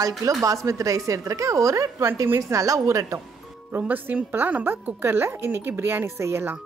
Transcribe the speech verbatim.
கால் kilo basmati rice எடுத்துருக்கேன். ஒரு twenty minutes நல்லா ஊறட்டும். ரொம்ப சிம்பிளாக நம்ம குக்கரில் இன்றைக்கி பிரியாணி செய்யலாம்.